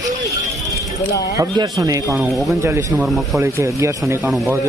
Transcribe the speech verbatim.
અગિયારસો ને એકાણું ઓગણચાલીસ નંબર મગફળી છે, અગિયારસો ને એકાણું ભાવ